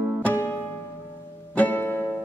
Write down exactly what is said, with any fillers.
(no speech)